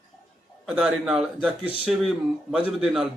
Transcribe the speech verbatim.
ਅਦਾਰੇ ਨਾਲ ਜਾਂ ਕਿਸੇ ਵੀ ਮਜ਼ਹਬ ਦੇ ਨਾਲ